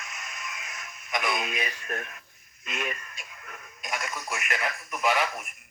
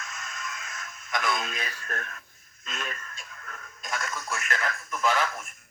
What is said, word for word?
Hello. Yes sir. Yes. अगर कोई question है तो दोबारा पूछ।